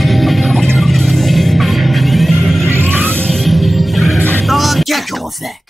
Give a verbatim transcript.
Gecko effect.